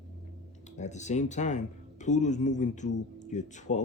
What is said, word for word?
At the same time, Pluto is moving through your twelfth